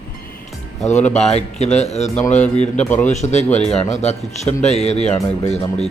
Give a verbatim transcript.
അതുപോലെ ബാക്കിൽ നമ്മൾ വീടിൻ്റെ പുറകുവശത്തേക്ക് വരികയാണ്. ഇതാ കിച്ചൻ്റെ ഏരിയ ആണ് ഇവിടെ നമ്മൾ ഈ